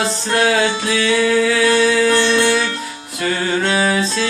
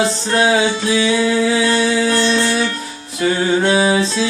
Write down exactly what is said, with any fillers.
Hasretlik süresi